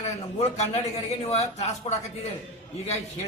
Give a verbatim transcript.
ಮೂಲ ಕನ್ನಡಿಗರಿಗೆ ನೀವು ತ್ರಾಸ ಕೊಡಾಕತ್ತಿದ್ದೀರಿ. ಈಗ